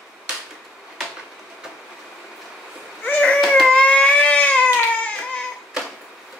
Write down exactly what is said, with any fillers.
(no speech)